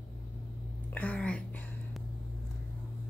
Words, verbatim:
All right.